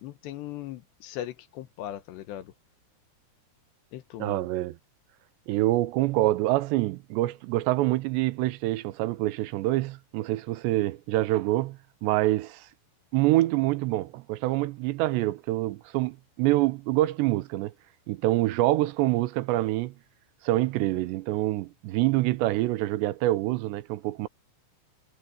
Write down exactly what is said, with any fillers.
não tem série que compara, tá ligado? E tu, Ah, mano? velho. Eu concordo. Assim, gosto, gostava muito de PlayStation, sabe o PlayStation dois? Não sei se você já jogou, mas muito, muito bom. Gostava muito de Guitar Hero, porque eu sou meu, eu gosto de música, né? Então, jogos com música pra mim são incríveis. Então, vindo do Guitar Hero, eu já joguei até o Ozo, né, que é um pouco